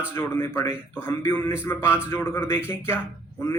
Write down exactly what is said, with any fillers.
जोड़ने पड़े तो हम भी उन्नीस में पांच जोड़कर देखें क्या।